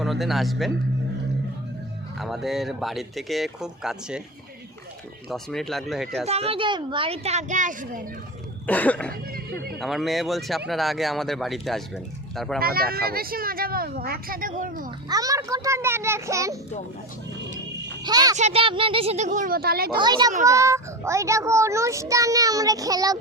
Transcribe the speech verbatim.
কোনোদিন আসবেন, আমাদের বাড়ির থেকে খুব কাছে, দশ মিনিট লাগলো হেঁটে আসতে। বাড়িতে আগে আসবেন। আমার মেয়ে বলছে আপনারা আগে আমাদের বাড়িতে আসবেন, তারপর আমরা দেখাবো, বেশি মজা পাবো, একসাথে ঘুরবো। আমার কথা দেখেন, একসাথে আপনাদের সাথে ঘুরবো, তাহলে তো ওই দেখো ওই দেখো অনুষ্ঠানে আমরা খেলা